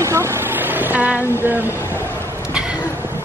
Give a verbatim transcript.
and um,